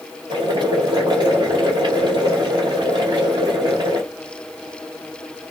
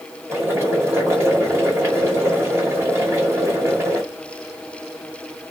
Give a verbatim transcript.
(no speech)